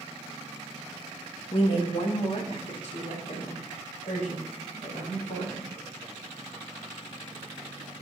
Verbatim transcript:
We made one more effort to let them urgent, but not important.